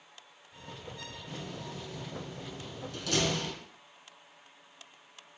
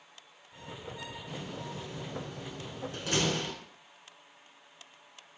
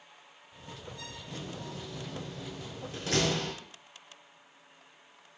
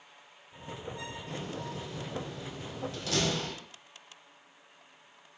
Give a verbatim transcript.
(no speech)